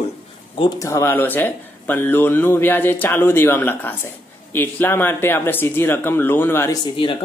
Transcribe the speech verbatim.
ગુપ્ત હવાલો છે પણ લોનનું વ્યાજ એ ચાલુ દેવામાં લખાશે, એટલા માટે આપણે સીધી રકમ લોન વાળી સીધી રકમ